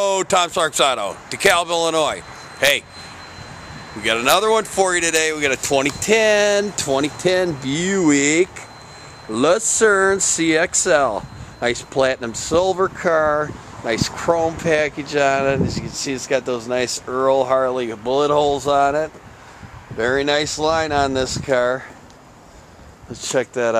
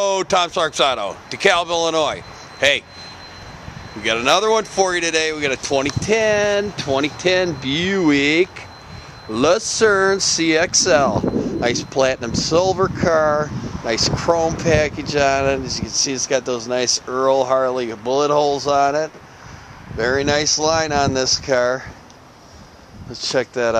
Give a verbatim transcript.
Oh, Tom Sparks Auto, DeKalb, Illinois. Hey, we got another one for you today. We got a twenty ten Buick Lucerne C X L. Nice platinum silver car. Nice chrome package on it. As you can see, it's got those nice Earl Harley bullet holes on it. Very nice line on this car. Let's check that out.